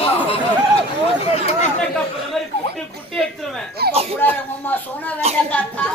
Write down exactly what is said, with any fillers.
குட்டி குட்டி எடுத்துருவேன்.